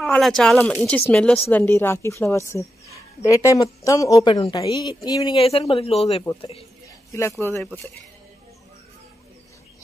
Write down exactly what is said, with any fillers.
చాలా చాలా మంచి స్మెల్ వస్తుందండి రాఖీ ఫ్లవర్స్. డే టైం మొత్తం ఓపెన్ ఉంటాయి, ఈవినింగ్ అయ్యేసరికి మనకి క్లోజ్ అయిపోతాయి, ఇలా క్లోజ్ అయిపోతాయి.